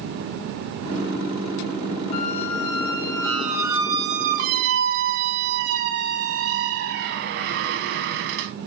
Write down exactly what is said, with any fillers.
(no speech)